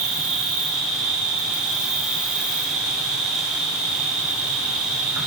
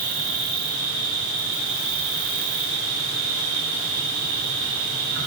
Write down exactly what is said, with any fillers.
(no speech)